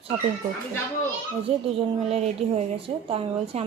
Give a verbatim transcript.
Shopping করতে। এই যে দুজন মিলে রেডি হয়ে গেছে, তো আমি বলছি